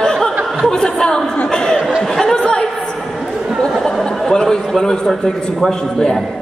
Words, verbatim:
What was that sound? And those lights. Why don't we, why don't we start taking some questions, baby? Yeah.